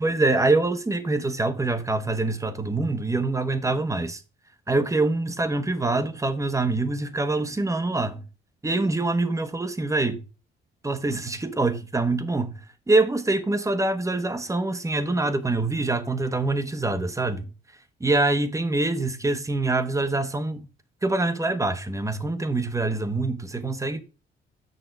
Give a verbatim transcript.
Pois é, aí eu alucinei com a rede social, porque eu já ficava fazendo isso pra todo mundo e eu não aguentava mais. Aí eu criei um Instagram privado, falava com meus amigos e ficava alucinando lá. E aí um dia um amigo meu falou assim, velho, postei esse TikTok que tá muito bom. E aí eu postei e começou a dar visualização, assim, é do nada, quando eu vi, já a conta já tava monetizada, sabe? E aí tem meses que, assim, a visualização, porque o pagamento lá é baixo, né? Mas quando tem um vídeo que viraliza muito, você consegue